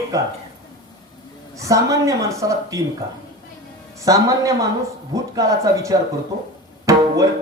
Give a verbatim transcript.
काळ, सामान्य माणसाला तीन काळ. सामान्य माणूस भूतकाळाचा विचार करतो,